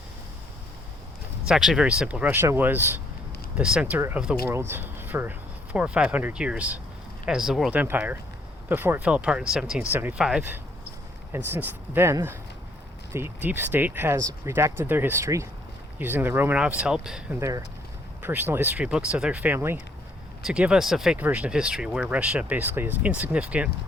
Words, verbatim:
It's actually very simple. Russia was the center of the world for four or five hundred years as the world empire before it fell apart in seventeen seventy-five. And since then, the deep state has redacted their history using the Romanovs' help and their personal history books of their family to give us a fake version of history where Russia basically is insignificant,